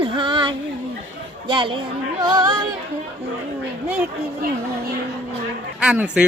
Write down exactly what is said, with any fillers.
หายอย่าเล่นร้องในคืนอ่านหนังสือ